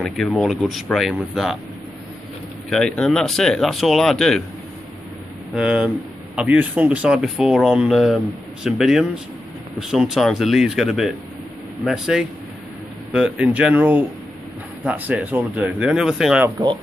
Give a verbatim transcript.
I'm going to give them all a good spraying with that. Okay, and then that's it. That's all I do. Um, I've used fungicide before on um, Cymbidiums, because sometimes the leaves get a bit messy, but in general, that's it. That's all I do. The only other thing I have got